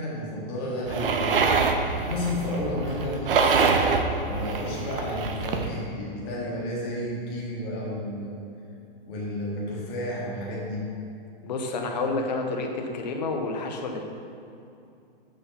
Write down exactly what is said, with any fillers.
المفضلة لك مثلا في أول كده ما تخش بقى على الفواكه التانية بقى اللي هي زي الكيوي بقى وال... وال... والتفاح والحاجات دي. بص انا هقول لك انا طريقه الكريمه والحشوه اللي